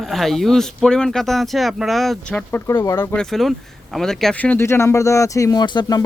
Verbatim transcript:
হ্যাঁ ইউজ পরিমাণ কাতান আছে, আপনারা ঝটপট করে অর্ডার করে ফেলুন। আমাদের ক্যাপশনে দুইটা নাম্বার দেওয়া আছে, ইমো হোয়াটসঅ্যাপ নাম্বার।